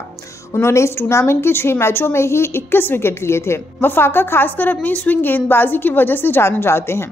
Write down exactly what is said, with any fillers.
उन्होंने इस टूर्नामेंट के छह मैचों में ही इक्कीस विकेट लिए थे। वफाका खासकर अपनी स्विंग गेंदबाजी की वजह से जाने जाते हैं।